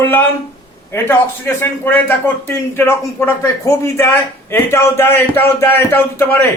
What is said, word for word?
বললাম এটা অক্সিডেশন করে দেখো তিনটে রকম প্রোডাক্ট খুবই দেয়, এইটাও দেয়, এটাও দেয়, এটাও দিতে পারে।